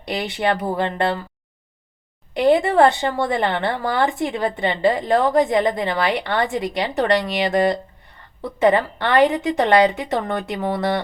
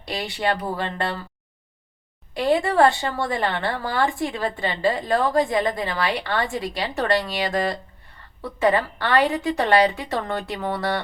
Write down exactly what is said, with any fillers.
Asia ഭൂഖണ്ഡം. ഏതു വർഷം മുതലാണ് മാർച്ച് ഇരുപത്തിരണ്ട് ലോക ജലദിനമായി ആചരിക്കാൻ തുടങ്ങിയത്? ഉത്തരം ആയിരത്തി തൊള്ളായിരത്തി തൊണ്ണൂറ്റി മൂന്ന്.